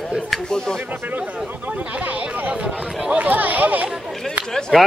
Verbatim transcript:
Sí.